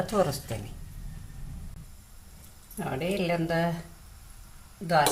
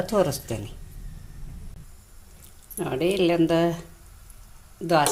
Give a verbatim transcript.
ತೋರಿಸ್ತೇನೆ ನೋಡಿ. ಇಲ್ಲಿಂದ ದ್ವಾಸೆ